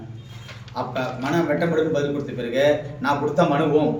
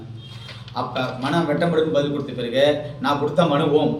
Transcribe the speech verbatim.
அப்போ மன வெட்டப்படுன்னு பதில் கொடுத்த பிறகு நான் கொடுத்த மனுவும்